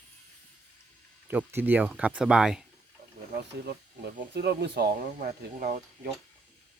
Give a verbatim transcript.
จบทีเดียวขับสบายเหมือนเราซื้อรถเหมือนผมซื้อรถมือสองมาถึงเรายก